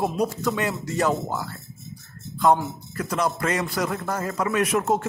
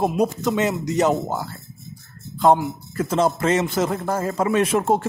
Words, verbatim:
को मुफ्त में दिया हुआ है। हम कितना प्रेम से रखना है परमेश्वर को।